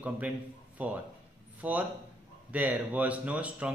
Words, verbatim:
complaint for. For there was no strong